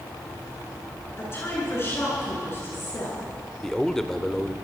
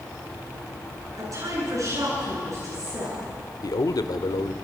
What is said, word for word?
A time for shopkeepers to sell. The older Babylon